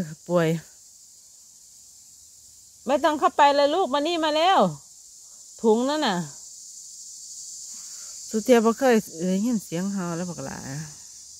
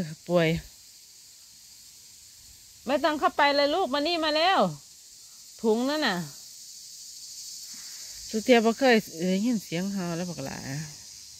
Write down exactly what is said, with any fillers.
ป่วยไม่ต้องเข้าไปเลยลูกมานี่มาแล้วถุงนั่นน่ะสุเทียบเคยเอ้ยเห็นเสียงเฮาแล้วบอกหลาย